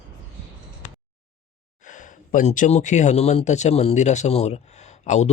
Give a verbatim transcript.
पंचमुखी हनुमंताच्या मंदिरासमोर अवधूत